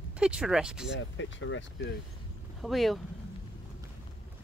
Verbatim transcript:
Picturesque. Yeah, picturesque view. A wheel.